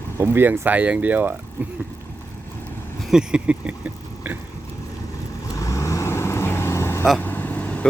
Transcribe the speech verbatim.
ผมเวียงใส่อย่างเดียวอ่ะอ่ะ